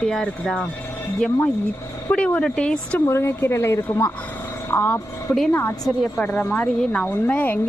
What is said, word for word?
இருக்குதா, எம்மா இப்படி ஒரு டேஸ்ட்டு முருங்கைக்கீரையில் இருக்குமா அப்படின்னு ஆச்சரியப்படுற மாதிரி நான் உண்மையாக எங்கே